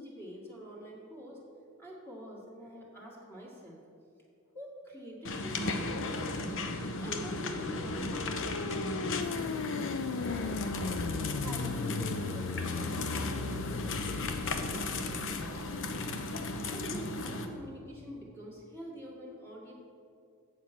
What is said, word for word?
Debates or online posts, I pause and I ask myself, who created this conversation and what is the point? Silence is dangerous because communication becomes healthier when audience